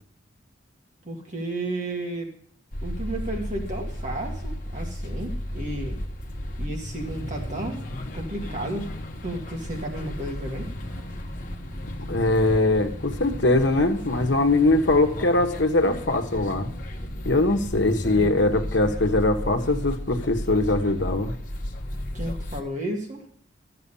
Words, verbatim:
Porque o primeiro pra ele foi tão fácil assim, e, e esse segundo tá tão complicado. Tu, tu sente a mesma coisa também? É, com certeza, né? Mas um amigo me falou que era, as coisas eram fáceis lá. E eu não sei se era porque as coisas eram fáceis ou se os professores ajudavam. Quem falou isso?